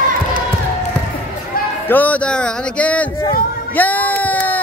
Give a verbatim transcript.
Go, Dara, and again. Yeah!